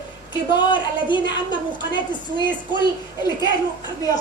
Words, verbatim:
كبار الذين امموا قناه السويس، كل اللي كانوا